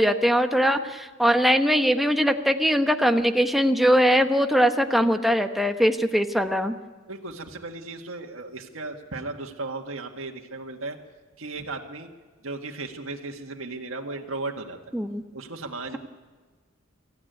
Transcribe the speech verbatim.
जाते हैं। और थोड़ा ऑनलाइन में ये भी मुझे लगता है कि उनका कम्युनिकेशन जो है वो थोड़ा सा कम होता रहता है फेस टू फेस वाला। बिल्कुल, सबसे पहली चीज तो इसका पहला दुष्प्रभाव तो यहाँ पे दिखने को मिलता है कि एक आदमी जो कि फेस टू फेस किसी से मिल ही नहीं रहा, वो इंट्रोवर्ट हो जाता है, उसको समाज